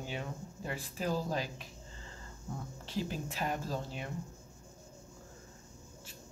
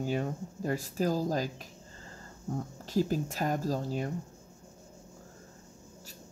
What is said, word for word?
you. They're still like keeping tabs on you.